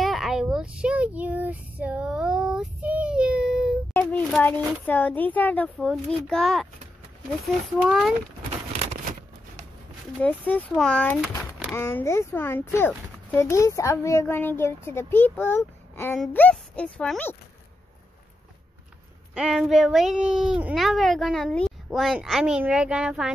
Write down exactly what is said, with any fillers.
I will show you. So see you, everybody. So these are the food we got. This is one, this is one, and this one too. So these are we're going to give to the people, and this is for me. And we're waiting. Now we're gonna leave. When I mean we're gonna find